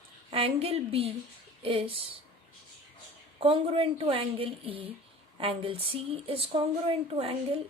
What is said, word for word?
angle B is congruent to angle E, angle C is congruent to angle